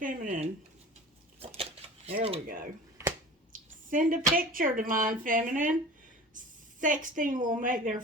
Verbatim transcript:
Feminine. There we go. Send a picture to Mind Feminine. Sexting will make their